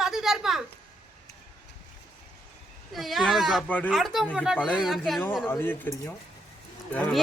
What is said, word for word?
அதுதான் இருப்பான். சாப்பாடு பழைய வெந்தயம் அவிய கறியும்